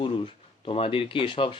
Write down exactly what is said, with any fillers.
পুরুষ, তোমাদেরকে এসব